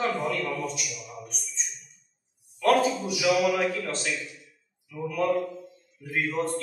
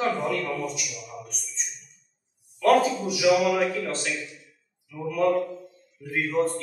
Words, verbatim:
Բանի համար չի անհանգստություն։ Մարդիկ որ ժամանակին, ասենք, նորմալ նվիրված